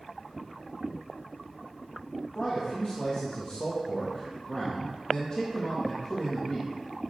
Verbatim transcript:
Fry a few slices of salt pork brown, then take them out and put in the meat.